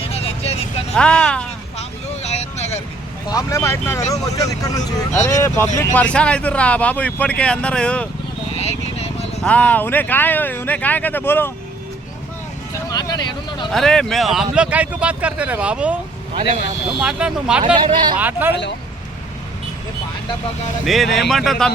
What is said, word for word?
అరే పబ్లిక్ పరిశాన్ అవుతుర్రా బాబు ఇప్పటికే అందరు उन्हें काय उन्हें काय कहते बोलो अरे मैं हम लोग काय को बात करते रहे बाबू నువ్వు మాట్లాడు నువ్వు మాట్లాడు మాట్లాడు నేనేమంటా